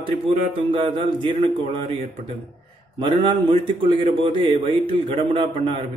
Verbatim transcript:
ராத்திரி பூரா தூங்காததால் ஜீரண கோளாறு ஏற்பட்டது. மறுநாள் முழித்துக் கொள்கிற போதே வயிற்றில் கடமுடா பண்ண ஆரம்பித்தது.